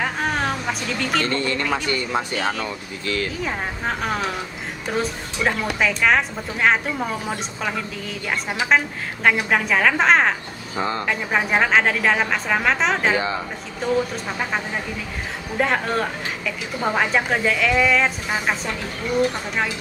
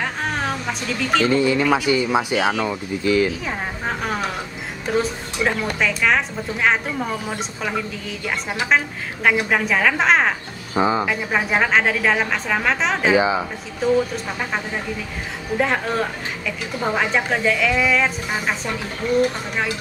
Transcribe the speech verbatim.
Uh, masih dibikin. Ini ini masih dibikin. masih anu dibikin. Iya, uh, uh. Terus udah mau T K, sebetulnya atuh mau mau disekolahin di di asrama kan nggak nyebrang jalan toh, ah. Uh. Nggak nyebrang jalan, ada di dalam asrama toh, dalam yeah. kompleks itu. Terus papa katanya gini, udah uh, Eki itu bawa aja ke D R, sekarang kasihan ibu, katanya ibu